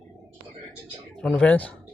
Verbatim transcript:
అవును ఫ్రెండ్స్,